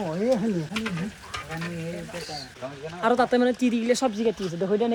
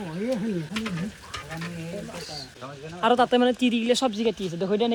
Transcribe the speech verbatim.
আর তাতে মানে তিরিগুলো সবজি কাটিয়েছে দেখো।